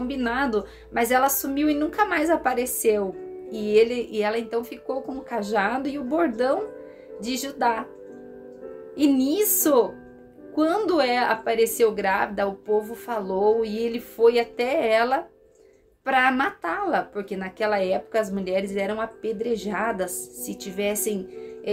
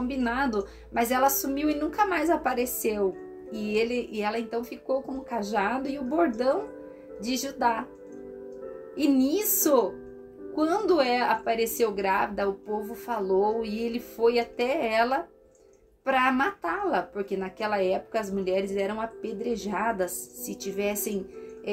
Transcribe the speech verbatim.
combinado, mas ela sumiu e nunca mais apareceu. E, ele, e ela então ficou com o cajado e o bordão de Judá. E nisso, quando é, apareceu grávida, o povo falou e ele foi até ela para matá-la, porque naquela época as mulheres eram apedrejadas se tivessem